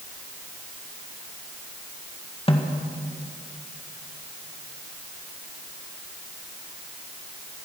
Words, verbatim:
(no speech)